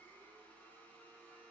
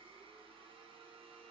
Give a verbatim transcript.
(no speech)